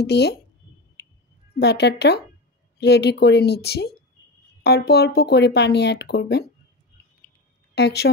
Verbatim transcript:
দিয়ে ব্যাটারটা রেডি করে নিচ্ছি। অল্প অল্প করে পানি অ্যাড করবেন। একসঙ্গে